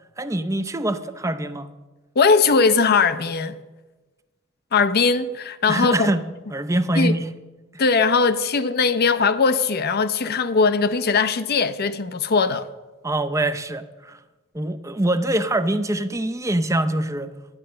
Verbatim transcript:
哎，你你去过哈尔滨吗？我也去过一次哈尔滨，哈尔滨，然后尔滨欢迎去，你。对，然后去那一边滑过雪，然后去看过那个冰雪大世界，觉得挺不错的。哦，我也是。我我对哈尔滨其实第一印象就是